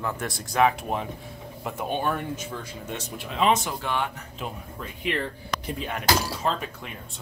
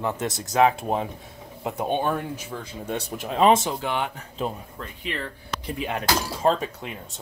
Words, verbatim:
not this exact one, but the orange version of this, which I also got, don't right here, can be added to carpet cleaner. So